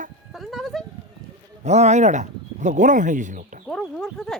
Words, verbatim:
তাহলে না বাজাই হ্যাঁ আইনাটা তো গরম হয়ে গেছে লোকটা গরম হওয়ার কথা